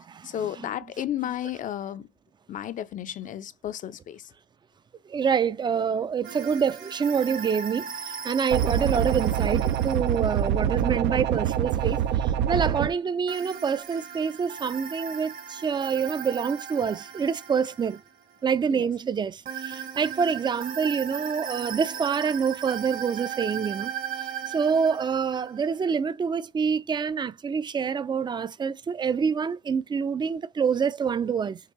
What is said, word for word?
So that in my uh, my definition is personal space. Right. Uh, it's a good definition what you gave me, and I got a lot of insight to uh, what is meant by personal space. Well, according to me, you know, personal space is something which uh, you know belongs to us. It is personal, like the name Yes. suggests. Like for example, you know, uh, this far and no further goes a saying. You know, so uh, there is a limit to which we can actually share about ourselves to everyone, including the closest one to us.